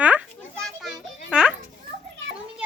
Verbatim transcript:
Ha? Ha?